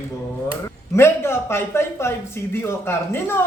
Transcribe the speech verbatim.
Mega five five five C D o karne no?